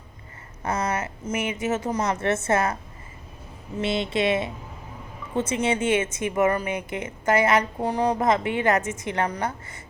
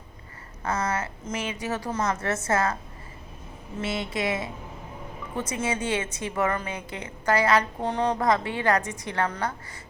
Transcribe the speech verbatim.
মেয়ের যেহেতু মাদ্রাসা, মেয়েকে কোচিংয়ে দিয়েছি বড় মেয়েকে, তাই আর কোনোভাবেই রাজি ছিলাম না।